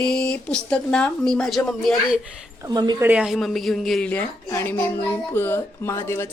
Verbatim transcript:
हे पुस्तक ना मी माझ्या मम्मी आधी मम्मीकडे आहे, मम्मी घेऊन गेलेली आहे आणि मी महादेवाचं